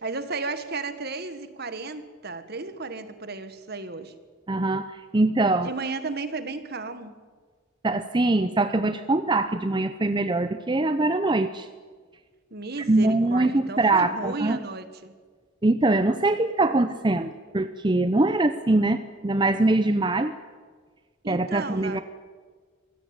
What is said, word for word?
Mas eu saí, eu acho que era três e quarenta, três e quarenta por aí eu saí hoje. Uhum. Então... De manhã também foi bem calmo. Tá, sim, só que eu vou te contar que de manhã foi melhor do que agora à noite. Misericórdia, muito então fraco. Foi ruim à noite. Então, eu não sei o que está acontecendo, porque não era assim, né? Ainda mais mês de maio, que era para então, comer.